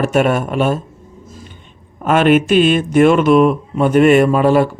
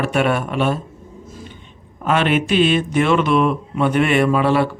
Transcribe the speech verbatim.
ಮಾಡ್ತಾರೆ ಅಲ್ಲ, ಆ ರೀತಿ ದೇವ್ರದ್ದು ಮದುವೆ ಮಾಡಲಕ್ಕೆ